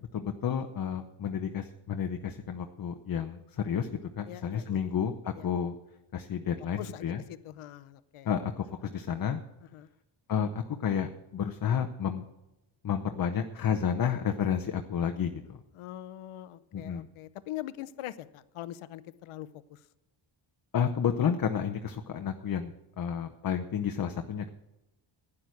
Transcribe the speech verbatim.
betul-betul, eee, mendedikasi mendedikasikan waktu yang serius gitu Kak, Iya misalnya iya seminggu iya. aku kasih deadline Fokus gitu aja ya, ke situ, heeh, oke. eee, aku fokus di sana, Ah hah. eee, aku kayak berusaha mem memperbanyak khazanah referensi aku lagi gitu. Oh, oke Mhm. oke. Tapi nggak bikin stres ya Kak, kalau misalkan kita terlalu fokus? Eee, kebetulan karena ini kesukaan aku yang, eee, paling tinggi salah satunya